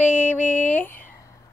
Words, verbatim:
Baby.